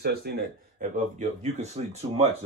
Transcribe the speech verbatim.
such thing that if, if you can sleep too much.